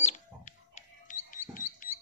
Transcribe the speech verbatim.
(no speech)